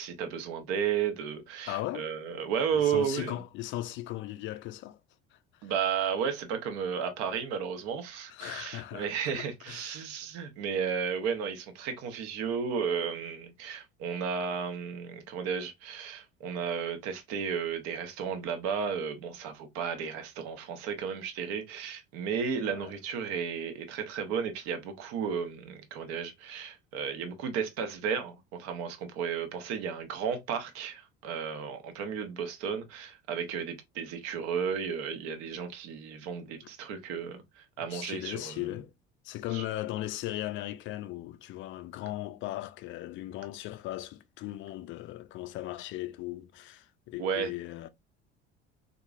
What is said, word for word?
si tu as besoin d'aide, heu Ah ouais? heu, ouais, ouais, Ils sont ouais, aussi ouais, ouais. con ils sont aussi convivial que ça? Bah, ouais, c'est pas comme, heu, à Paris malheureusement, mais mais heu, ouais, non, ils sont très conviviaux, hem, on a, mmh, comment dirais-je? On a, heu, testé, heu, des restaurants de là-bas, heu, bon, ça vaut pas les restaurants français quand même, je dirais, mais la Ouais. nourriture est est très, très bonne et puis il y a beaucoup, hem, comment dirais-je? Heu, il y a beaucoup d'espaces verts, contrairement à ce qu'on pourrait, heu, penser. Il y a un grand parc, heu, en plein milieu de Boston avec, heu, des p des écureuils, heu, il y a des gens qui vendent des petits trucs, heu, à manger Stylé, sur, stylé. heu, C'est comme, su heu, dans les séries américaines où tu vois un grand parc, heu, d'une grande surface où tout le monde, heu, commence à marcher et tout et Ouais. et heu